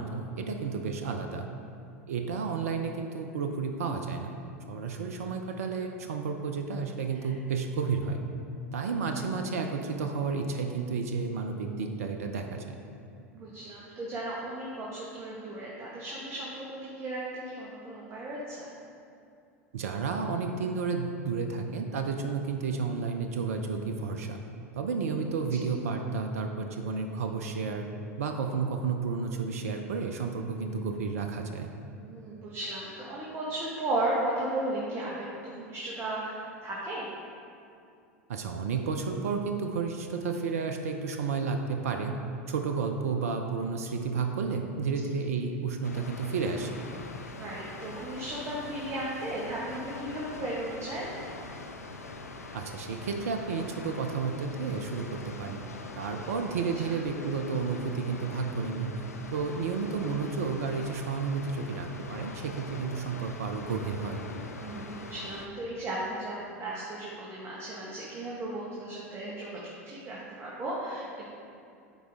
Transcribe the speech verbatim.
এটা কিন্তু বেশ আলাদা। এটা অনলাইনে কিন্তু পুরোপুরি পাওয়া যায় না। সরাসরি সময় কাটালে সম্পর্ক যেটা সেটা কিন্তু বেশ গভীর হয়। তাই মাঝে, মাঝে একত্রিত হওয়ার ইচ্ছায় কিন্তু এই যে মানবিক দিকটা এটা দেখা যায়। বুঝলাম। তো যারা অনেক বছর ধরে দূরে তাদের সঙ্গে সম্পর্ক টিকিয়ে রাখতে কি অন্য কোনো উপায় রয়েছে? যারা অনেকদিন ধরে দূরে থাকেন তাদের জন্য কিন্তু এই যে অনলাইনে যোগাযোগই ভরসা। তবে নিয়মিত জি। ভিডিও বার্তা, তারপর জীবনের খবর শেয়ার বা কখনো, কখনো পুরনো ছবি শেয়ার করে সম্পর্ক কিন্তু গভীর রাখা যায়। হুম, বুঝলাম। তো অনেক বছর পর কথা বললে কি আগের মতো ঘনিষ্ঠতা থাকে? আচ্ছা, অনেক বছর পর কিন্তু ঘনিষ্ঠতা ফিরে আসতে একটু সময় লাগতে পারে। ছোট গল্প বা পুরনো স্মৃতি ভাগ করলে ধীরে, জি। ধীরে এই উষ্ণতা কিন্তু ফিরে আসে। রাইট। তো ঘনিষ্ঠতা ফিরিয়ে আনতে ধাপে, ধাপে কিভাবে করে এগোনো যায়? আচ্ছা, সেক্ষেত্রে আপনি এই ছোট কথাবার্তা দিয়ে শুরু করতে পারেন। তারপর ধীরে, জি। ধীরে ব্যক্তিগত অনুভূতি কিন্তু ভাগ করে নিন। তো নিয়মিত মনোযোগ আর এই যে সহানুভূতি যদি রাখতে পারেন, সেক্ষেত্রে কিন্তু সম্পর্ক আরো গভীর হয়। হুম, বুঝলাম। তো এই যে আপনি যে এত ব্যস্ত জীবনে মাঝে, মাঝে কিভাবে বন্ধুদের সাথে যোগাযোগ ঠিক রাখতে পারবো?